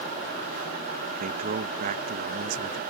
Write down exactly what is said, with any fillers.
They drove back to the Elizabeth